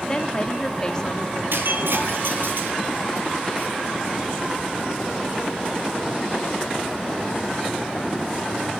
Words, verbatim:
Then hiding her face on his back.